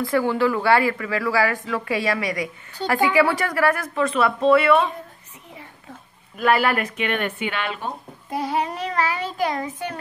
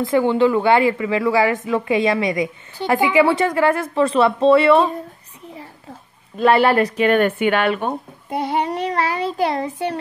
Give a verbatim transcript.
un segundo lugar y el primer lugar es lo que ella me dé. Así que muchas gracias por su apoyo. Laila les quiere decir algo. Dejen mi mami que use mi